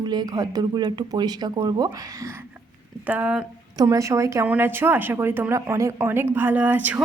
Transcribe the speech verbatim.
তুলে ঘরদোরগুলো একটু পরিষ্কার করব। তা তোমরা সবাই কেমন আছো? আশা করি তোমরা অনেক অনেক ভালো আছো।